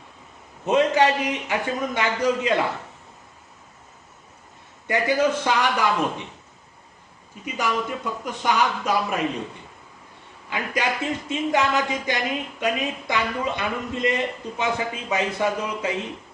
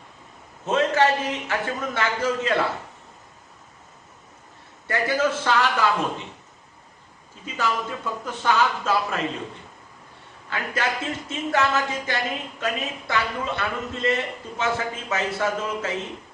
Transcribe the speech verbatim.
होय काळजी असे म्हणून नागदेव गेला. त्याच्याजवळ सहा दाम होते. किती दाम होते? फक्त सहा दाम राहिले होते. आणि त्यातील तीन दामाचे त्यांनी कणिक तांदूळ आणून दिले तुपासाठी बाईसाजवळ काही